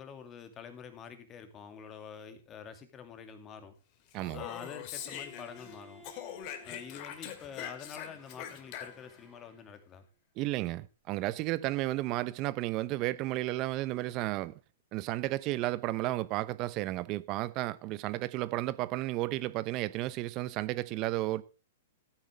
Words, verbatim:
அதோட ஒரு தலைமுறை மாறிக்கிட்டே இருக்கும். அவங்களோட அ ரசிக்கிற முறைகள் மாறும். ஆமா. அ அதற்கேத்த மாரி படங்கள் மாறும். அ இது வந்து இப்ப அதனால தான் இந்த மாற்றங்கள் இப்ப இருக்கிற சினிமால வந்து நடக்குதா? இல்லைங்க. அவங்க ரசிக்கிற தன்மை வந்து மாறுச்சுன்னா, அப்ப நீங்க வந்து வேற்று மொழியிலலாம் வந்து இந்த மாரி ச இந்த சண்டை காட்சியே இல்லாத படமெல்லாம் அவங்க பார்க்கத்தான் செய்றாங்க. அப்படி பார்த்தா அப்படி சண்டை காட்சி உள்ள படம் தான் பார்ப்பான்னா, நீங்க ஓடிடில பார்த்தீங்கன்னா, எத்தனையோ சீரிஸ் வந்து சண்டை காட்சி இல்லாத ஓ